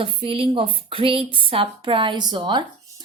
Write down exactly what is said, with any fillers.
the feeling of great surprise or